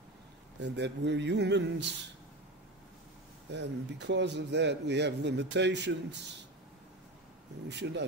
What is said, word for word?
and that we're humans, and because of that we have limitations, and we should not